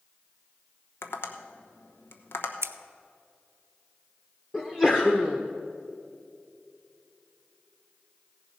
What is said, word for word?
(no speech)